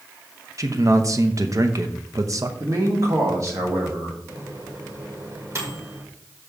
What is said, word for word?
She did not seem to drink it, but sucked. The main cause, however,